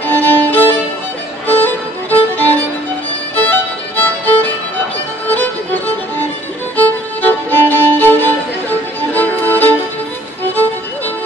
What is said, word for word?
(no speech)